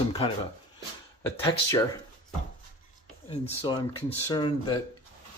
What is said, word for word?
some kind of a, a texture. And so I'm concerned that